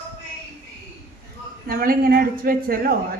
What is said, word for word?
നമ്മളിങ്ങനെ അടിച്ചു വെച്ചല്ലോ.